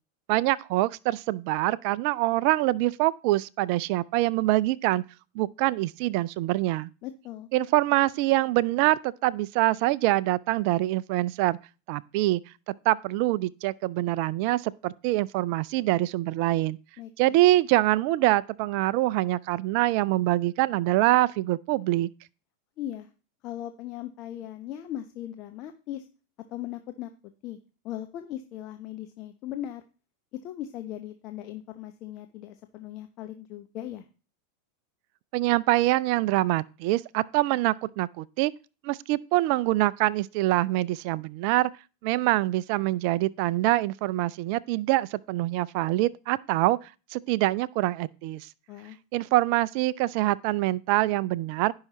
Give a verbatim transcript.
Banyak hoax tersebar karena orang lebih fokus pada siapa yang membagikan, bukan isi dan sumbernya. Betul. Informasi yang benar tetap bisa saja datang dari influencer, tapi tetap perlu dicek kebenarannya seperti informasi dari sumber lain. Baik. Jadi, jangan mudah terpengaruh hanya karena yang membagikan adalah figur publik. Iya, kalau penyampaiannya masih dramatis atau menakut-nakuti, walaupun istilah medisnya itu benar, itu bisa jadi tanda informasinya tidak sepenuhnya valid juga ya? Penyampaian yang dramatis atau menakut-nakuti, meskipun menggunakan istilah medis yang benar, memang bisa menjadi tanda informasinya tidak sepenuhnya valid atau setidaknya kurang etis. Wah, Informasi kesehatan mental yang benar